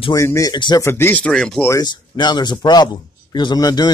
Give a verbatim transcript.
between me, except for these three employees. Now there's a problem because I'm not doing